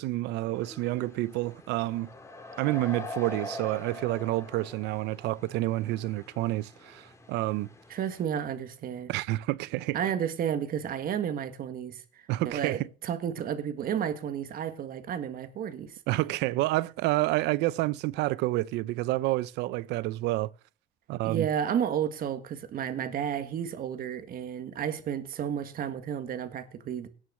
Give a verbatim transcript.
some uh, with some younger people. Um, I'm in my mid forties, so I, I feel like an old person now when I talk with anyone who's in their twenties. Um, Trust me, I understand. okay, I understand because I am in my twenties, okay, but talking to other people in my twenties, I feel like I'm in my forties. okay. Well, I've uh, I, I guess I'm simpatico with you because I've always felt like that as well. Um, Yeah, I'm an old soul because my, my dad, he's older and I spent so much time with him that I'm practically